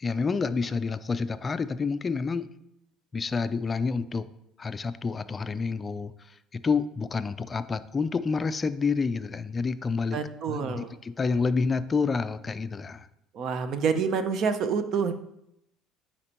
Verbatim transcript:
Ya memang nggak bisa dilakukan setiap hari, tapi mungkin memang bisa diulangi untuk hari Sabtu atau hari Minggu. Itu bukan untuk apa, untuk mereset diri gitu kan. Jadi kembali ke diri Betul. kita yang lebih natural, kayak gitu, Kak. Wah, menjadi manusia seutuh